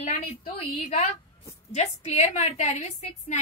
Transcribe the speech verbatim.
ಎಲ್ಲಾನಿತ್ತು. ಈಗ just clear ಮಾಡ್ತಾ ಇದೀವಿ. ಸಿಕ್ಸ್